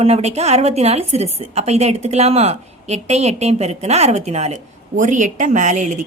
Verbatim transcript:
ஒன்று விடைக்கு அறுபத்தி நாலு சிறுசு. அப்ப இதை எடுத்துக்கலாமா? எட்டையும் எட்டையும் பெருக்குனா அறுபத்தி நாலு. ஒரு எட்டை மேலே எழுதி